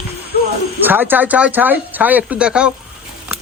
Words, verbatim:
ছাই ছাই ছাই ছাই ছাই একটু দেখাও।